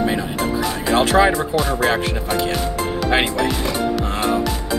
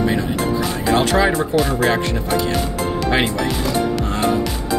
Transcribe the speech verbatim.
may not end up crying. And I'll try to record her reaction if I can. Anyway. Uh,